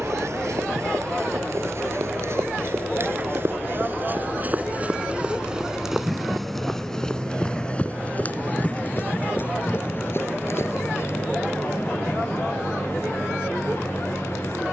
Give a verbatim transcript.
(no speech)